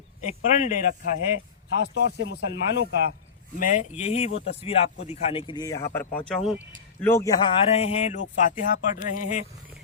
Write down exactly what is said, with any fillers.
एक प्रण ले रखा है, ख़ास तौर से मुसलमानों का। मैं यही वो तस्वीर आपको दिखाने के लिए यहाँ पर पहुँचा हूँ। लोग यहाँ आ रहे हैं, लोग फातिहा पढ़ रहे हैं।